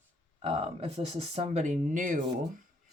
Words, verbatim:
Um, if this is somebody new,